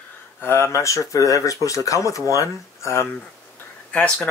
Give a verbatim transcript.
Uh, I'm not sure if they're ever supposed to come with one. I'm asking